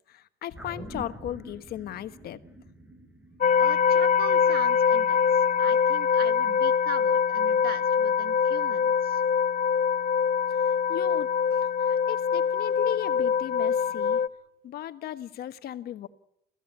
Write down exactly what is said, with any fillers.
I find charcoal gives a nice depth. Uh, charcoal sounds intense. I think I would be covered in dust within few minutes. You, it's definitely a bit messy, but the results can be